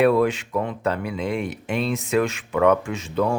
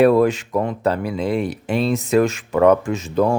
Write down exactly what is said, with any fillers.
Eu os contaminei em seus próprios dons.